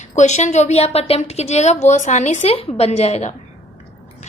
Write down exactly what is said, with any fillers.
Question जो भी आप अटेम्प्ट कीजिएगा वो आसानी से बन जाएगा।